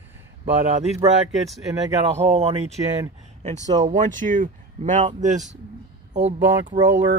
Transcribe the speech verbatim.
But uh, these brackets, and they got a hole on each end. And so once you mount this old bunk roller